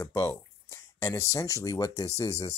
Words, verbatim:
the bow. And essentially what this is, is